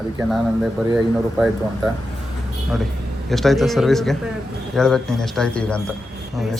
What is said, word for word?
ಅದಕ್ಕೆ ನಾನಂದೆ ಬರೀ ಐನೂರು ರೂಪಾಯಿ ಆಯಿತು ಅಂತ. ನೋಡಿ ಎಷ್ಟಾಯ್ತು ಸರ್ವಿಸ್ಗೆ ಹೇಳ್ಬೇಕು ನೀನು ಎಷ್ಟಾಯ್ತು ಈಗ ಅಂತ.